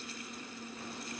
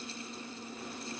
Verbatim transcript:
(no speech)